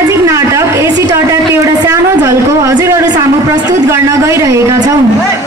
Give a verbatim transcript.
सामाजिक नाटक एसी टटकले एउटा सानो झल्को हजुरहरू सामु प्रस्तुत गर्न गइरहेका छौं।